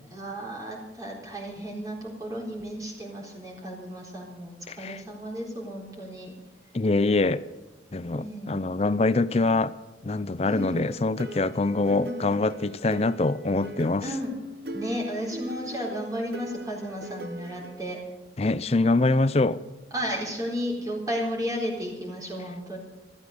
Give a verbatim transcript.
ああ、た、大変なところに面してますね、カズマさんも。お疲れ様です、本当に。いえいえ、でも、あの、ね頑張り時は何度かあるので、その時は今後も頑張っていきたいなと思ってまうす。ん。ね、私もじゃあ頑張ります、カズマさんに習って。ね、一緒に頑張りましょう。あ、一緒に業界盛り上げていきましょう、本当に。